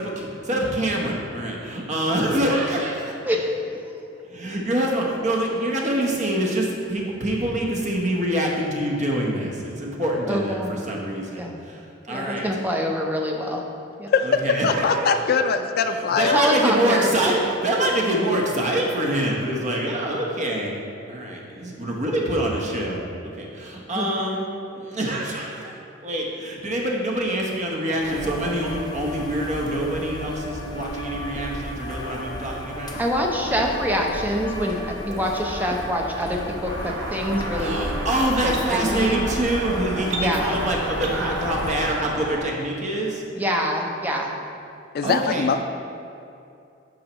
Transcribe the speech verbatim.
Set up a camera. All right. Uh, your husband, no, you're not going to be seen. It's just people, people need to see me reacting to you doing this. It's important to okay. them for some reason. Yeah. All yeah, right. It's going to fly over really well. Yeah. Okay. Good one. It's going to fly. That might make it more exciting. That might make it more exciting for him. It's like, oh, okay. All right. This is going to really put on a show. Okay. Um. Wait. Did anybody? Nobody answer me on the reaction. So am I the only, only weirdo? Nobody else is watching any reactions or knows what I'm even talking about? I watch chef reactions when you watch a chef watch other people cook things really. Oh, that's fascinating too. He can yeah. make like how good, how bad or how good their technique is. Yeah, yeah. Is that okay. like?